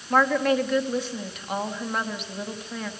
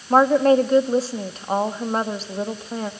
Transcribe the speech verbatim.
Margaret made a good listener to all her mother's little plans.